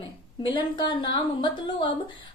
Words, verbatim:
मिलन का नाम मत लो अब,